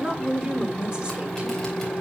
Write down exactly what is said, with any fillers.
Not one of your movements is